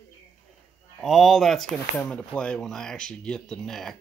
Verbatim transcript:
All that's going to come into play when I actually get the neck.